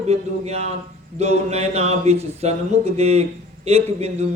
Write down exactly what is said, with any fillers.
बिंदु ज्ञान, दो नैना बिच सन्मुख देख, एक बिंदु